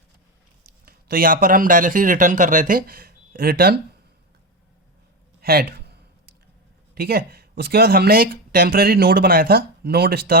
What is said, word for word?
तो यहाँ पर हम डायरेक्टली रिटर्न कर रहे थे रिटर्न हेड, ठीक है। उसके बाद हमने एक टेम्परेरी नोड बनाया था, नोड स्टार